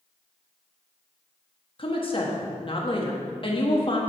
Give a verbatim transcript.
Come at seven, not later, and you will find